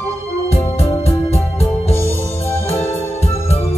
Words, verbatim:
(no speech)